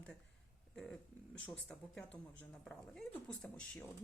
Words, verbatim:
шоста або п'яту ми вже набрали. І допустимо ще одну.